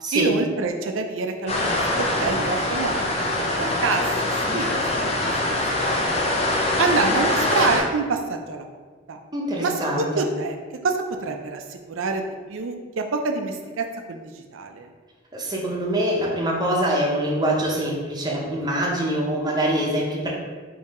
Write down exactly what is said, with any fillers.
Sì. Inoltre c'è da dire che alcuni sportelli offrono anche piccole tasse sugli acquisti. Andando a mostrare un passaggio alla porta. Ma secondo Interessante. te che cosa potrebbe rassicurare di più chi ha poca dimestichezza col digitale? Secondo me la prima cosa è un linguaggio semplice, immagini o magari esempi